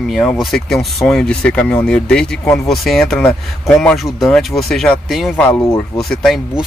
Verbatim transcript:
caminhão, você que tem um sonho de ser caminhoneiro, desde quando você entra na, como ajudante, você já tem um valor, você está em busca